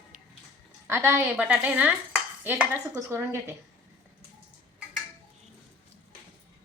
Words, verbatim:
आता हे बटाटे ना याच्यात असं कुस्करून घेते.